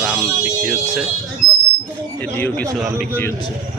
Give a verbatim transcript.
আম বিক্রি হচ্ছে, এদিকেও কিছু আম বিক্রি হচ্ছে।